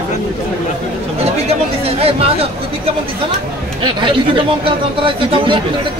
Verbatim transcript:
Ibigay mo kasi, ay, maaga, ibigay mo kasi sana? Eh, ibigay mo ka kontra sa kaulit.